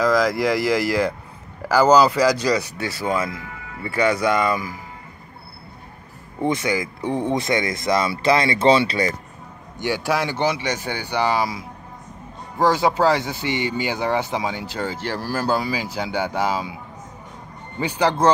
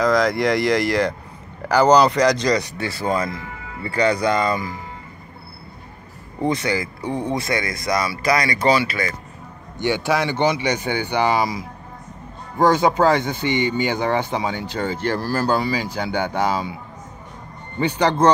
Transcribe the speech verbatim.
Alright, yeah, yeah, yeah. I want to address this one because um who said it? Who, who said this? Um Tiny Gauntlet. Yeah, Tiny Gauntlet said this. Um very surprised to see me as a Rastaman in church. Yeah, remember I mentioned that um Mister Grubb